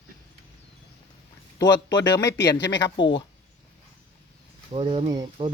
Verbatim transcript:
ตัวตัวเดิมไม่เปลี่ยนใช่ไหมครับปู่ตัวเดิมนี่ตัว